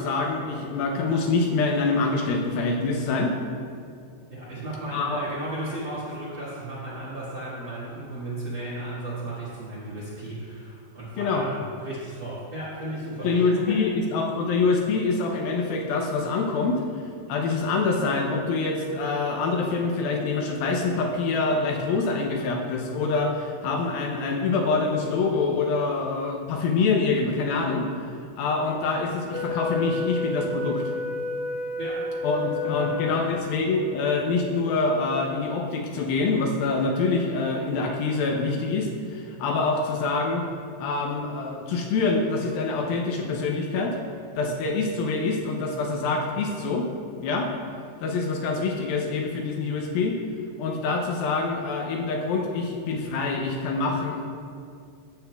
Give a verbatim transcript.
sagen, ich, man kann, muss nicht mehr in einem Angestelltenverhältnis sein? Ja, ich mache mal, ah, genau wie du es eben ausgedrückt hast, ich mache meinen Ansatz sein und meinen unkonventionellen Ansatz mache ich zu meinem U S P. Und genau. Richtig drauf. Ja, finde ich super. Der U S P ist auch, und der U S P ist auch im Endeffekt das, was ankommt. Äh, dieses Anderssein, ob du jetzt äh, andere Firmen vielleicht nehmen schon weißem Papier, leicht rosa eingefärbtes oder haben ein, ein überbordendes Logo oder parfümieren irgendwo, keine Ahnung. Und da ist es, ich verkaufe mich, ich bin das Produkt. Ja. Und, und genau deswegen äh, nicht nur äh, in die Optik zu gehen, was da natürlich äh, in der Akquise wichtig ist, aber auch zu sagen, ähm, zu spüren, das ist eine authentische Persönlichkeit, dass der ist so, wie er ist und das, was er sagt, ist so. Ja? Das ist was ganz Wichtiges eben für diesen U S P. Und da zu sagen, äh, eben der Grund, ich bin frei, ich kann machen,